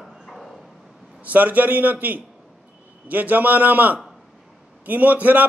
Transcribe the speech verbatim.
surgery નથી, જે જમાનામાં કિમોથેરાપી